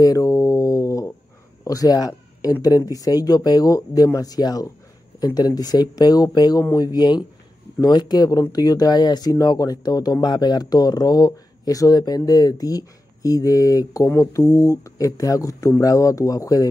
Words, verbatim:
Pero, o sea, en treinta y seis yo pego demasiado. En treinta y seis pego, pego muy bien. No es que de pronto yo te vaya a decir, no, con este botón vas a pegar todo rojo. Eso depende de ti y de cómo tú estés acostumbrado a tu auge de